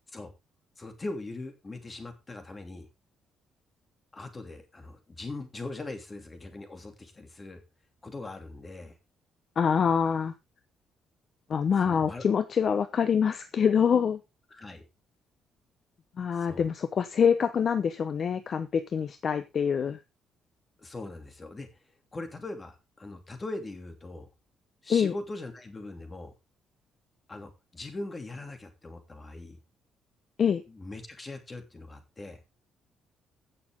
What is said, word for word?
そう、その手を緩めてしまったがために、後であの、尋常じゃないストレスが逆に襲ってきたりすることがあるんで、ああ、ままあ、おそのば気持ちはわかりますけど、はい、まあ、でもそそこは性格なんでしょうね、完璧にしたいっていう。う、そうなんですよ。で、これ例えば、あの、例えで言うと、仕ええ、事じゃない部分でも、あの、自分がやらなきゃって思った場合、ええ。めちゃくちゃやっちゃうっていうのがあって、